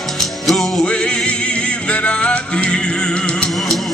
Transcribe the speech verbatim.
the way that I do.